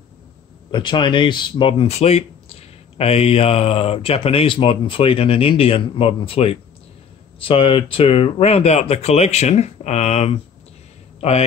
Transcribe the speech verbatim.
a Chinese modern fleet, a uh, Japanese modern fleet, and an Indian modern fleet. So to round out the collection, um,